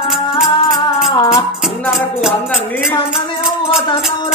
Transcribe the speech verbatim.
నాకు అన్న నీ అన్నమేమో